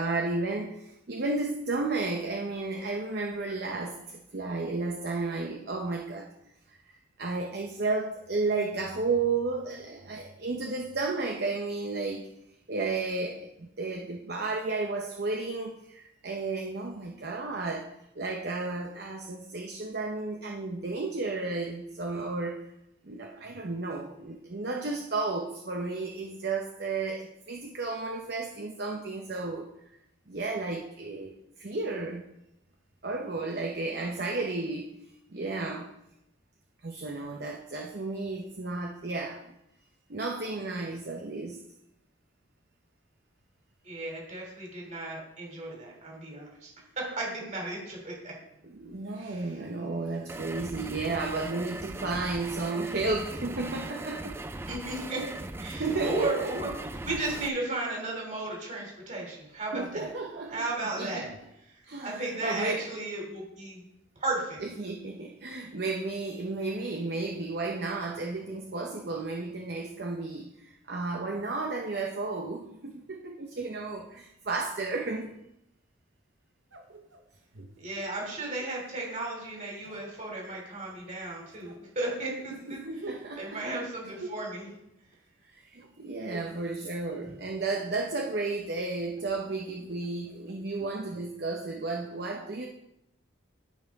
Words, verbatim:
But even even the stomach. I mean, I remember last flight, last time I. Oh my god, I I felt like a hole uh, into the stomach. I mean, like uh, the the body. I was sweating. And oh my god, like a, a sensation that I'm, I'm in danger. And so or no, I don't know. Not just thoughts for me. It's just uh, physical manifesting something. So yeah, like uh, fear, horrible, like uh, anxiety. Yeah. So no, that that for me it's not. Yeah, nothing nice at least. Yeah, I definitely did not enjoy that. I'll be honest. I did not enjoy that. No, no, no, that's crazy. Yeah, but we need to find some help. Or, or we just need to find another mode of transportation. How about that? How about that? I think that Or may- actually it will be perfect. maybe, maybe, maybe. Why not? Everything's possible. Maybe the next can be. Uh, why not an U F O? you know, faster. Yeah, I'm sure they have technology in that U F O that might calm me down too. They might have something for me. Yeah, for sure. And that that's a great uh, topic if we if you want to discuss it. What what do you